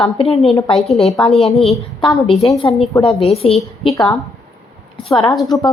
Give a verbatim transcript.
కంపెనీని నేను పైకి లేపాలి అని తాను డిజైన్స్ అన్నీ కూడా వేసి ఇక స్వరాజ్ గ్రూప్